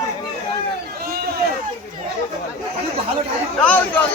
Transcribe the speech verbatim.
ভালো